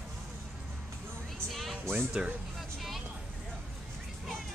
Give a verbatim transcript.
Winter.